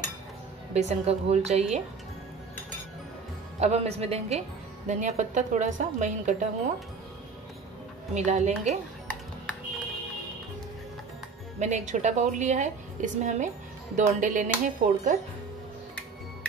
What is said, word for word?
बेसन का घोल चाहिए। अब हम इसमें देंगे धनिया पत्ता थोड़ा सा महीन कटा हुआ, मिला लेंगे। मैंने एक छोटा बाउल लिया है, इसमें हमें दो अंडे लेने हैं फोड़कर।